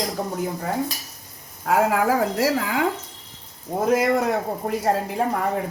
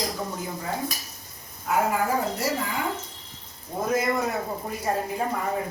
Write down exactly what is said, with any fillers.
இருக்க முடியும் ஃப்ரெண்ட்ஸ். அதனால் வந்து நான் ஒரே ஒரு குழிக்கரண்டியில் மாவு எடுத்து